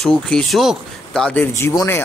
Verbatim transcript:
সুখী সুখ তাদের জীবনে